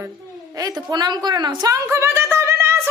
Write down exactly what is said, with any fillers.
এই তো প্রণাম করে নাও, শঙ্খ বাজাতে হবে না।